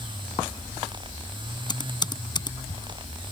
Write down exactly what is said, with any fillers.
(no speech)